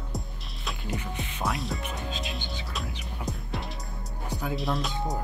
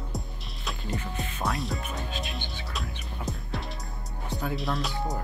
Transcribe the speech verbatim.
If I can even find the place, Jesus Christ, mother. It's not even on the floor.